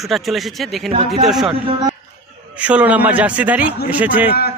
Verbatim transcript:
Shooter চলে এসেছে, দেখে নেব দ্বিতীয় শট। ষোলো নম্বর জার্সিধারী এসেছে